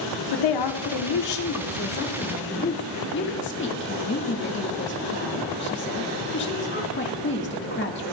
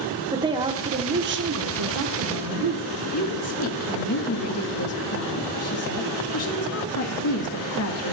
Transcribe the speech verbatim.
But they are putting new shingles or something on the roof. You can sleep, can't you? You can dig your place of found, she said, for she was not quite pleased with the fact that